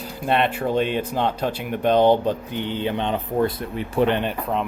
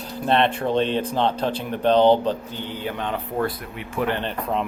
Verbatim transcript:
naturally. It's not touching the bell, but the amount of force that we put in it from